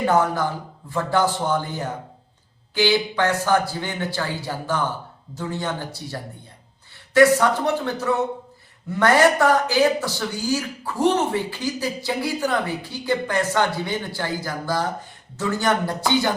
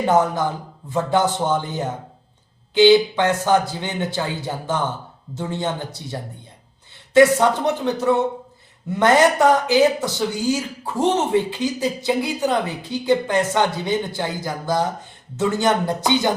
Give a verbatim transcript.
ਨਾਲ ਨਾਲ ਵੱਡਾ ਸਵਾਲ ਇਹ ਆ ਕਿ ਪੈਸਾ ਜਿਵੇਂ ਨਚਾਈ ਜਾਂਦਾ ਦੁਨੀਆ ਨੱਚੀ ਜਾਂਦੀ ਹੈ। ਤੇ ਸੱਚਮੁੱਚ ਮਿੱਤਰੋ ਮੈਂ ਤਾਂ ਇਹ ਤਸਵੀਰ ਖੂਬ ਵੇਖੀ ਤੇ ਚੰਗੀ ਤਰ੍ਹਾਂ ਵੇਖੀ ਕਿ ਪੈਸਾ ਜਿਵੇਂ ਨਚਾਈ ਜਾਂਦਾ ਦੁਨੀਆ ਨੱਚੀ ਜਾਂਦੀ।